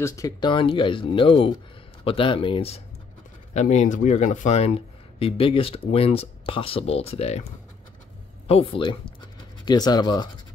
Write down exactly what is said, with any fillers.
just kicked on. You guys know what that means. That means we are going to find the biggest wins possible today. Hopefully, get us out of a